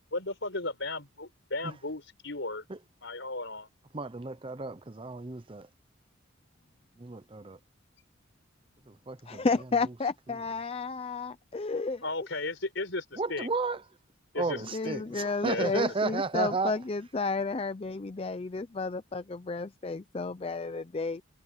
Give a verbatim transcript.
What the fuck is a bamboo bamboo skewer? All right, hold on. I'm about to look that up because I don't use that. You look that up. What the fuck is a bamboo skewer? Oh, okay, it's it's just the what stick. The what? It's oh, just the stick. This girl says she's so fucking tired of her baby daddy. This motherfucker breath stinks so bad in a day.